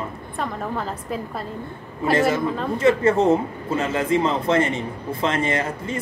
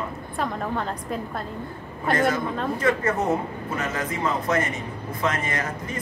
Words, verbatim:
Sama na uma na spend kwa nini? Kwa nini mwanamke? Mtu pia home kuna lazima ufanye nini? Ufanye at least